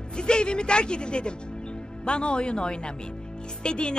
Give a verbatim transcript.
Size evimi terk edin dedim. Bana oyun oynamayın. İstediğiniz